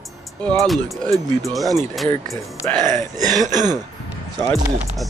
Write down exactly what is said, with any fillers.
Oh, I look ugly, dog. I need a haircut bad. So I just, I